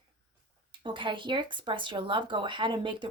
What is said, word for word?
Okay, here, express your love. Go ahead and make the